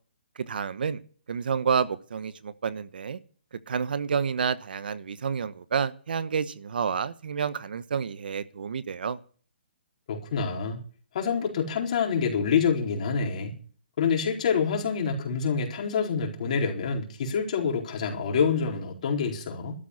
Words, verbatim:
그 다음은 금성과 목성이 주목받는데, 극한 환경이나 다양한 위성 연구가 태양계 진화와 생명 가능성 이해에 도움이 돼요. 그렇구나. 화성부터 탐사하는 게 논리적이긴 하네. 그런데 실제로 화성이나 금성에 탐사선을 보내려면 기술적으로 가장 어려운 점은 어떤 게 있어?